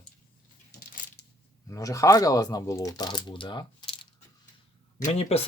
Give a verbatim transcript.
Може Хагалас на болотах буде, а? Мені писали.